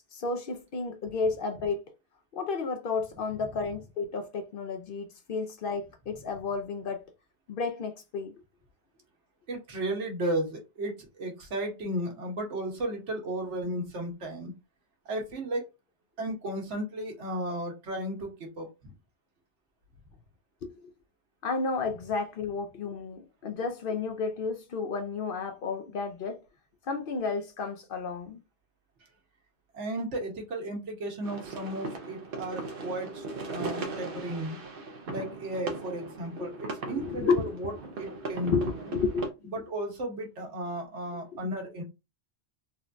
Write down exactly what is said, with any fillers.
So, shifting gears a bit, what are your thoughts on the current state of technology? It feels like it's evolving at breakneck speed. It really does. It's exciting, uh, but also a little overwhelming sometimes. I feel like I'm constantly uh, trying to keep up. I know exactly what you mean. Just when you get used to a new app or gadget, something else comes along. And the ethical implication of some of it are quite uh, staggering. Like A I, for example, it's incredible what it can do, but also a bit uh, uh, unner